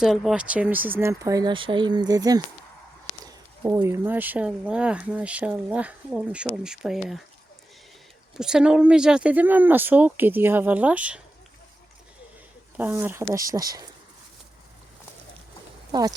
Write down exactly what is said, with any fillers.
Güzel bahçemi sizinle paylaşayım dedim. Oy maşallah maşallah olmuş olmuş bayağı. Bu sene olmayacak dedim ama soğuk gidiyor havalar. Bakın arkadaşlar. Bahçe